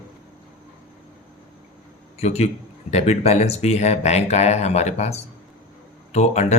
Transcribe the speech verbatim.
क्योंकि debit balance भी है, बैंक आया है हमारे पास, तो अंडर